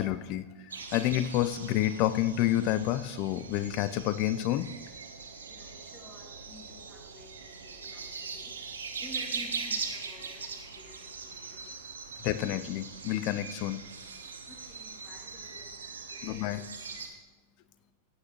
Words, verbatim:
Absolutely. I think it was great talking to you, Taiba. So we'll catch up again soon. Yeah, sure. Me too. Have a great session talking to you. Do let me know more about your experience in future. Definitely. We'll connect soon. Okay, bye till then. Bye bye.